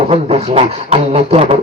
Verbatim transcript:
তখন দেখলাম আল্লাহকে আবার